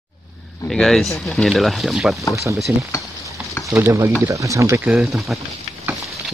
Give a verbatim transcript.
Oke guys, ini adalah jam empat. Kalau sampai sini satu jam lagi kita akan sampai ke tempat